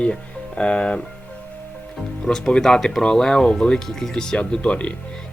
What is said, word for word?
е, розповідати про Алео великій кількості аудиторії.